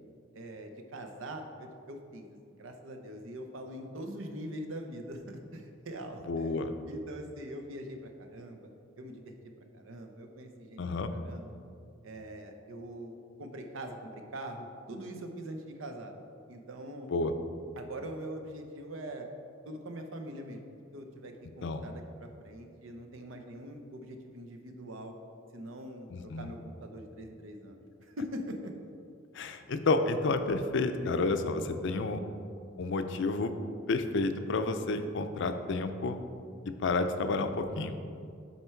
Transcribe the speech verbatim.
eh, de casar, eu eu fiz, assim, graças a Deus, e eu falo em todos os níveis da vida, real. Boa. Então, assim, eu viajei pra caramba, eu me diverti pra caramba, eu conheci gente pra Aham. caramba, eh, eu comprei casa, comprei carro, tudo isso eu fiz antes de casar. Então, Boa. agora o meu objetivo é tudo com a minha família mesmo, tudo que eu tiver que conquistar Não. daqui pra frente, eu não tenho mais nenhum objetivo individual, senão trocar meu Uhum. computador de três em três anos. Então então é perfeito, cara. Olha só, você tem um um motivo perfeito para você encontrar tempo e parar de trabalhar um pouquinho.